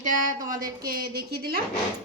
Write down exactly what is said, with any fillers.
এটা তোমাদেরকে দেখিয়ে দিলাম।